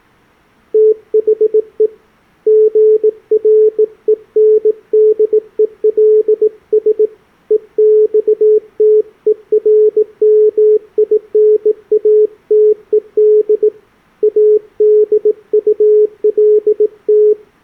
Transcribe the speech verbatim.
(no speech)